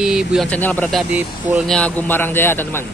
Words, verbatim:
Buyong Channel berada di poolnya Gumarang Jaya, teman-teman.